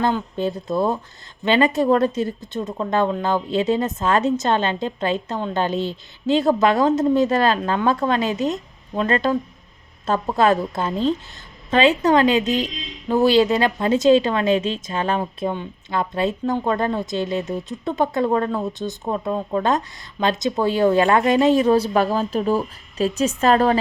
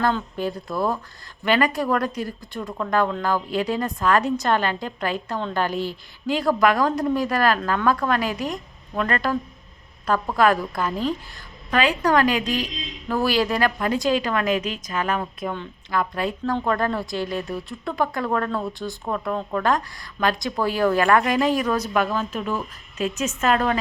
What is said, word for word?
పేరుతో వెనక్కి కూడా తిరిగి చూడకుండా ఉన్నావు. ఏదైనా సాధించాలంటే ప్రయత్నం ఉండాలి. నీకు భగవంతుని మీద నమ్మకం అనేది ఉండటం తప్పు కాదు, కానీ ప్రయత్నం అనేది నువ్వు ఏదైనా పని చేయటం అనేది చాలా ముఖ్యం. ఆ ప్రయత్నం కూడా నువ్వు చేయలేదు. చుట్టుపక్కల కూడా నువ్వు చూసుకోవటం కూడా మర్చిపోయావు. ఎలాగైనా ఈరోజు భగవంతుడు తెచ్చిస్తాడు అనే